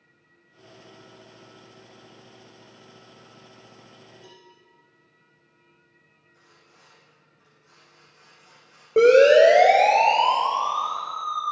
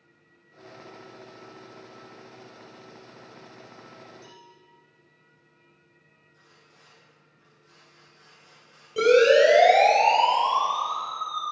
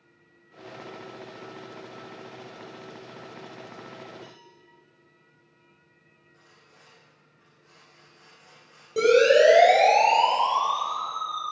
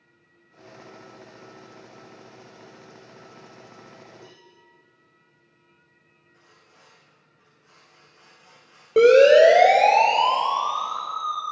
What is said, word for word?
(no speech)